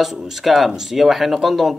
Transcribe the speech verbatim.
uu iska aamusiyo waxay noqon doontaa